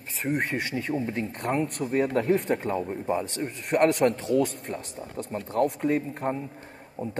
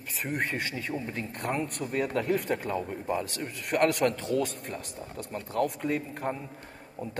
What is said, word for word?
psychisch nicht unbedingt krank zu werden. Da hilft der Glaube überall. Es ist für alles so ein Trostpflaster, das man draufkleben kann und